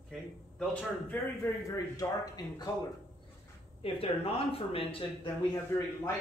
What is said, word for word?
Okay? They'll turn very, very, very dark in color. If they're non-fermented, then we have very light